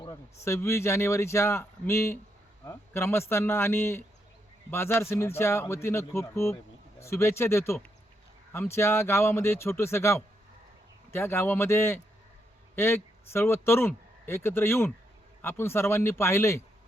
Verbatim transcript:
सव्वीस जानेवारीच्या मी ग्रामस्थांना आणि बाजार समितीच्या वतीनं खूप खूप शुभेच्छा देतो। आमच्या गावामध्ये छोटंसं गाव, त्या गावामध्ये एक सर्व तरुण एकत्र येऊन आपण सर्वांनी पाहिलंय